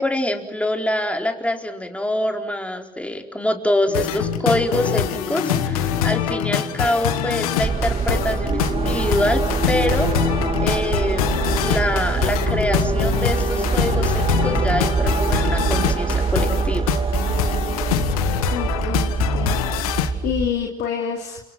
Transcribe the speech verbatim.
Por ejemplo, la, la creación de normas, de como todos estos códigos éticos, al fin y al cabo, pues la interpretación es individual, pero eh, la, la creación de estos códigos éticos ya entra como en una conciencia colectiva. Y pues